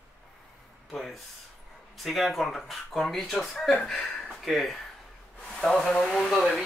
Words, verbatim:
pues sigan con, con bichos, que estamos en un mundo de bichos.